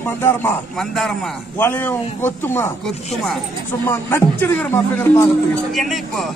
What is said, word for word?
మందారమా మందారమా వాళ్ళ కొత్తుమా కొత్తుమా సుమ్మా నచ్చడిగారు మా ఫిగర్ బాగా ఎన్న